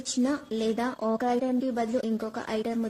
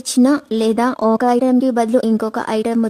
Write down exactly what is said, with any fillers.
ఇచ్చిన లేదా ఒక ఐటెంకి బదులు ఇంకొక ఐటెం